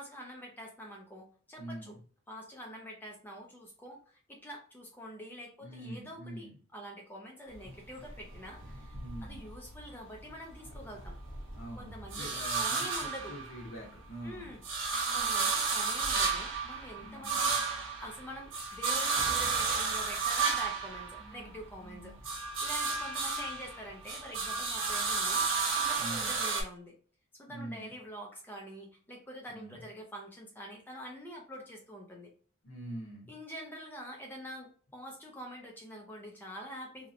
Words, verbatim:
ఫాస్ట్‌గా అన్నం పెట్టేస్తున్నాం అనుకో చెప్పొచ్చు. హ్మ్. ఫాస్ట్‌గా అన్నం పెట్టేస్తున్నావు చూసుకో, ఇట్లా చూసుకోండి. లేకపోతే హ్మ్. ఏదో ఒకటి హ్మ్. అలాంటి కామెంట్స్ అది నెగెటివ్‌గా పెట్టినా హ్మ్. అది యూజ్‌ఫుల్ కాబట్టి మనం తీసుకోగలుగుతాం. అవును. కొంతమంది సమయం ఉండదు. Full feedback. హ్మ్. హ్మ్. కొంతమందికి సమయం ఉండదు. మనం ఎంతమంది అసలు మనం దేవుడిని పూజ పెట్టాలని బ్యాడ్ కామెంట్స్, నెగెటివ్ కామెంట్స్. ఇలాంటి కొంతమంది ఏం చేస్తారంటే ఫర్ ఎగ్జాంపుల్ మా ఫ్రెండ్ ఉంది. తనకు హ్మ్. సోషల్ మీడియా ఉంది. సో, తను హ్మ్. డైలీ వ్లాగ్స్ కానీ, లేకపోతే తన ఇంట్లో హ్మ్. జరిగే ఫంక్షన్స్ కానీ, తను అన్నీ అప్‌లోడ్ చేస్తూ ఉంటుంది. హ్మ్. ఇన్ జనరల్‌గా ఏదన్నా పాజిటివ్ కామెంట్ వచ్చిందనుకోండి చాలా హ్యాపీ